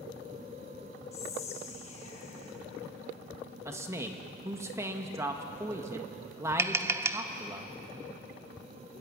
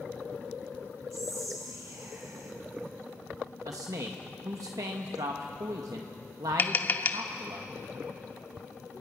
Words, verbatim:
A snake whose fangs dropped poison glided to the top of the level.